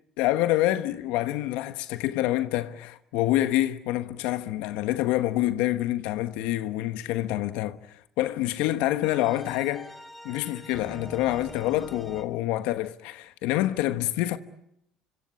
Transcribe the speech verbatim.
يا عم انا مالي. وبعدين راحت اشتكيتنا انا وانت، وابويا جه وانا ما كنتش اعرف ان انا لقيت ابويا موجود قدامي بيقول لي انت عملت ايه وايه المشكله اللي انت عملتها. وانا المشكله انت عارف انا لو عملت حاجه مفيش مشكله، انا تمام عملت غلط و- ومعترف. انما انت لبستني في